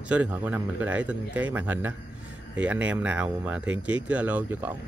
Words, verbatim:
số điện thoại của Năm mình có để trên cái màn hình đó. Thì anh em nào mà thiện chí cứ alo cho Còn.